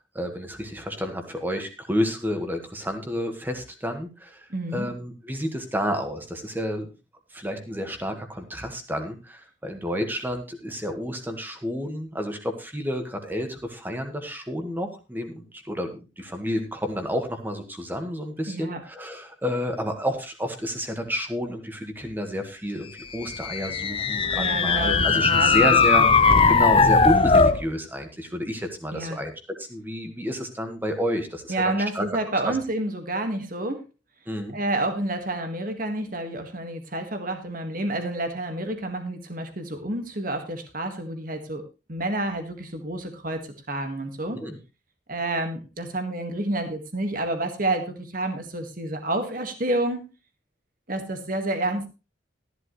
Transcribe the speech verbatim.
äh, wenn ich's richtig verstanden habe, für euch größere oder interessantere Fest dann. Mhm. Ähm, wie sieht es da aus? Das ist ja vielleicht 'n sehr starker Kontrast dann, weil in Deutschland ist ja Ostern schon also, ich glaube, viele, grad Ältere, feiern das schon noch, neben oder die Familien kommen dann auch noch mal so zusammen so 'n bisschen. Ja. Äh, aber oft oft ist es ja dann schon irgendwie für die Kinder sehr viel irgendwie Ostereier suchen und Ja, genau, anmalen. Also, diese schon sehr, Hasen. sehr genau, sehr unreligiös eigentlich, würde ich jetzt mal das so Ja. einschätzen. Wie wie ist es dann bei euch? Das ist ja Ja, dann 'n und das ist starker halt bei Kontrast. uns eben so gar nicht so, Mhm. äh, auch in Lateinamerika nicht. Da habe ich auch schon einige Zeit verbracht in meinem Leben. Also, in Lateinamerika machen die zum Beispiel so Umzüge auf der Straße, wo die halt so Männer halt wirklich so große Kreuze tragen und so. Mhm. Ähm, das haben wir in Griechenland jetzt nicht, aber was wir halt wirklich haben, ist so ist diese Auferstehung, dass das sehr, sehr ernst